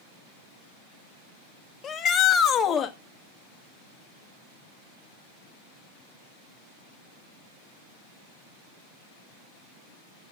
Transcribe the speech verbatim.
No!